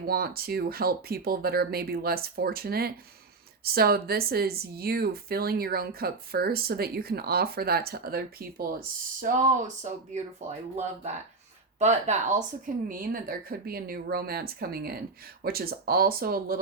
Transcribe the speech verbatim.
want to help people that are maybe less fortunate. So this is you filling your own cup first so that you can offer that to other people. It's so, so beautiful. I love that. But that also can mean that there could be a new romance coming in, which is also a little